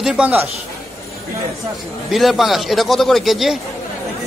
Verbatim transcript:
নদীর পাঙ্গাস, বিলের পাঙ্গাস, এটা কত করে কেজি?